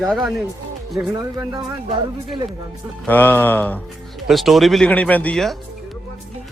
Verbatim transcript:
ਜ਼ਿਆਦਾ ਨਹੀਂ ਲਿਖਣਾ ਵੀ ਪੈਂਦਾ, ਮੈਂ ਦਾਰੂ ਵੀ ਕੇ ਲਿਖਦਾ। ਹਾਂ ਫਿਰ ਸਟੋਰੀ ਵੀ ਲਿਖਣੀ ਪੈਂਦੀ ਆ।